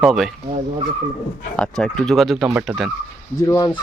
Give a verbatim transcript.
কবে? আচ্ছা, একটু যোগাযোগ নাম্বারটা দেন। Zero one